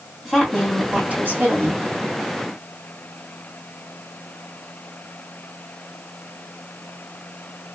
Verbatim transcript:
The fat man went back to his fiddling.